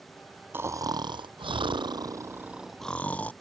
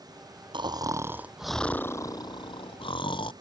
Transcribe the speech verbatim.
(no speech)